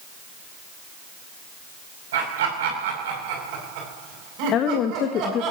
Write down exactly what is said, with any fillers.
Everyone took it.